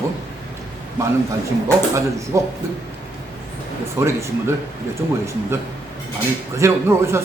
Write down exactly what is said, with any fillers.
많은 관심으로 가져주시고 서울에 계신 분들, 전국에 계신 분들 많이 그대로 놀러 오셔서